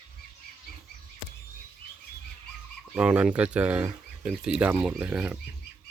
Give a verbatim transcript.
นอกนั้นก็จะเป็นสีดำหมดเลยนะครับ